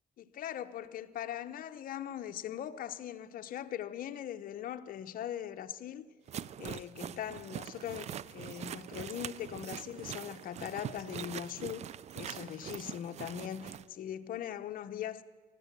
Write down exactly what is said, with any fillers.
Y claro, porque el Paraná, digamos, desemboca así en nuestra ciudad, pero viene desde el norte, desde allá de Brasil, eh, que están nosotros, eh, nuestro límite con Brasil son las cataratas del Iguazú, eso es bellísimo también. Si dispone de algunos días